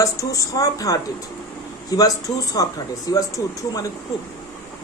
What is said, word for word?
was too soft hearted. He was too soft hearted. He was too, too মানে খুব